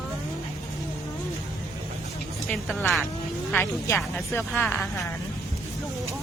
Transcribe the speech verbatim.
เป็นตลาดขายทุกอย่างนะเสื้อผ้าอาหาร